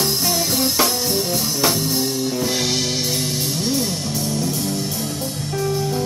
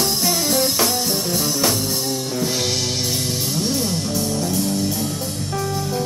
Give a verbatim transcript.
(no speech)